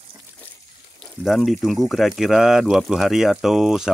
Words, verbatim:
Dan ditunggu kira-kira dua puluh hari atau